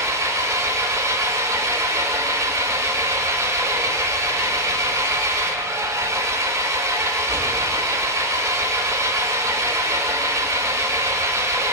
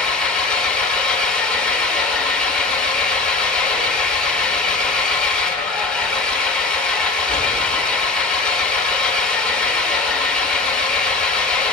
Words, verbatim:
(no speech)